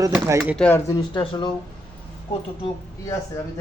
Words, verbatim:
দেখাই এটা আর জিনিসটা আসলে কতটুকু কি আছে আমি